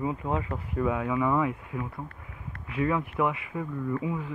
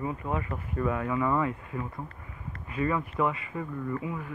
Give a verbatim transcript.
Je vous montre l'orage parce que bah, y en a un et ça fait longtemps. J'ai eu un petit orage faible le onze